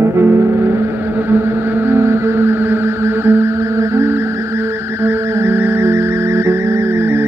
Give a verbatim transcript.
(no speech)